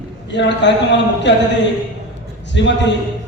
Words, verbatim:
ఈనాడు కార్యక్రమాల ముఖ్య అతిథి శ్రీమతి